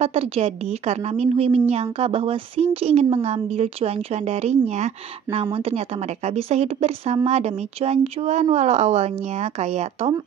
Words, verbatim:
cepat terjadi karena Minhui menyangka bahwa Xinji ingin mengambil cuan-cuan darinya, namun ternyata mereka bisa hidup bersama demi cuan-cuan walau awalnya kayak Tom